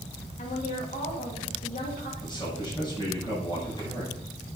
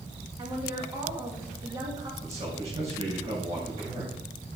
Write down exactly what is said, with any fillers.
And when they are all older, the young couple... Selfishness may become want of caring.